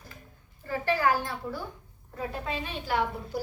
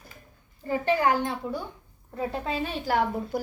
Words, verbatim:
రొట్టె కాలినప్పుడు రొట్టె పైన ఇట్లా బొట్టులు